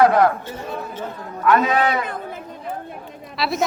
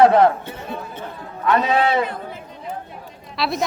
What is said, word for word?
आणि